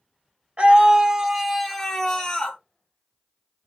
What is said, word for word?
(no speech)